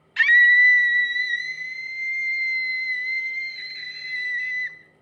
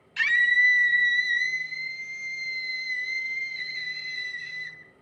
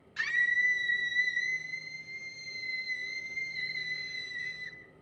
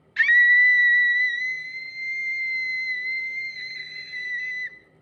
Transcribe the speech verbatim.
(no speech)